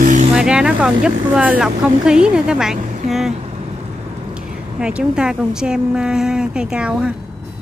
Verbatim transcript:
Ngoài ra nó còn giúp lọc không khí nữa các bạn ha. Rồi chúng ta cùng xem cây cao ha.